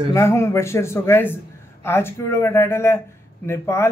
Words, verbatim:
मैं हूं Mubashshir. So guys, आज की वीडियो का टाइटल है नेपाल